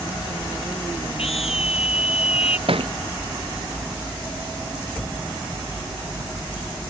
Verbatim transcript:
(no speech)